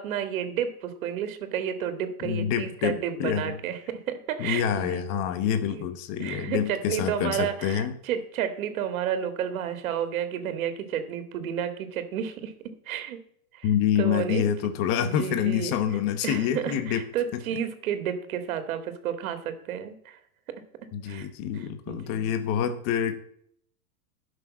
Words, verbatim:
अपना ये डिप, उसको इंग्लिश में कहिए तो डिप कहिए, डिप चीज का डिप डिप या बना के। या या हाँ, ये बिल्कुल सही है, डिप के चटनी तो साथ कर हमारा सकते हैं। च- चटनी तो हमारा लोकल भाषा हो गया कि धनिया की चटनी, पुदीना की चटनी। जी, तो वो मैगी नहीं। है तो थोड़ा जी जी। फिरंगी साउंड होना चाहिए, डिप। तो चीज के डिप के साथ आप इसको खा सकते हैं। जी जी बिल्कुल, तो ये बहुत